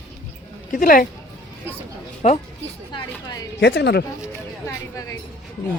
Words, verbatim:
कितीला आहे हो हेच ना